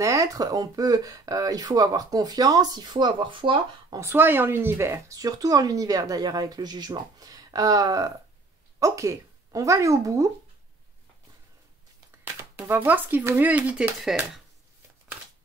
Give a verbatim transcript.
être, on peut, euh, il faut avoir confiance, il faut avoir foi en soi et en l'univers, surtout en l'univers d'ailleurs avec le jugement. Euh, ok, on va aller au bout, on va voir ce qu'il vaut mieux éviter de faire.